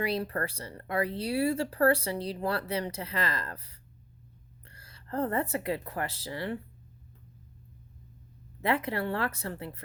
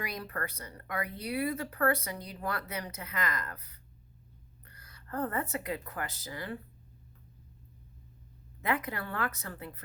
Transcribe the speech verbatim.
dream person? Are you the person you'd want them to have? Oh, that's a good question. That could unlock something for